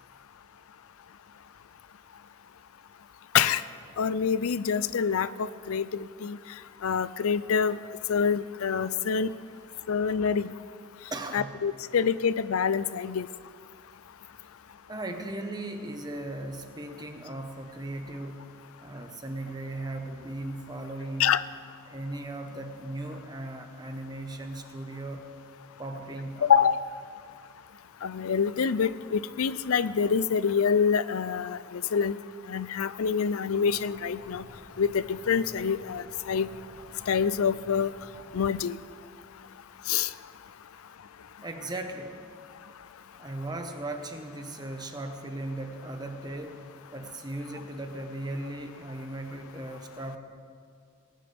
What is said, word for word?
Or maybe just a lack of creativity, uh, creative cern, uh, cern, cernery. And it's delicate balance, I guess. Uh, it really is. Uh, speaking of uh, creative, uh, Sunny have to been following any of that new uh, animation studio popping up. Uh, a little bit, it feels like there is a real uh, resonance and happening in the animation right now with the different side, uh, side styles of uh, merging. Exactly. I was watching this uh, short film that other day that's used to that really uh, limited uh, stuff